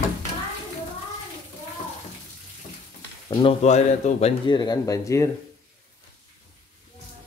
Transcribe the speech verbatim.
Penuh tuh airnya tuh, banjir kan, banjir.